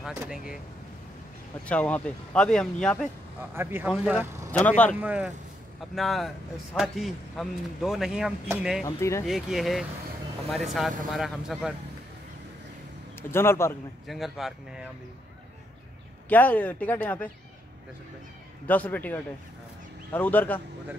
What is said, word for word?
वहाँ चलेंगे। अच्छा वहाँ पे अभी हम यहाँ पे अभी हम जमुना पार्क हम अपना साथी हम दो नहीं हम तीन हैं हम तीन हैं एक ये है हमारे साथ हमारा हमसफर जंगल पार्क में जंगल पार्क में है हम भी। क्या टिकट है यहाँ पे? दस रुपये दस रुपये टिकट है। हाँ। और उधर का उधर